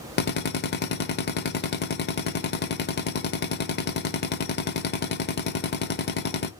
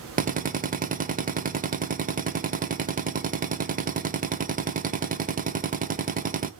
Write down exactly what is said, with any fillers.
(no speech)